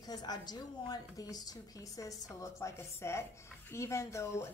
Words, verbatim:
because I do want these two pieces to look like a set, even though